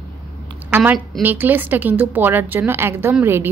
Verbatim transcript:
আমার নেকলেসটা কিন্তু পরার জন্য একদম রেডি